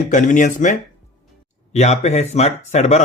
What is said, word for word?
convenience में यहाँ पे है स्मार्ट साइड बार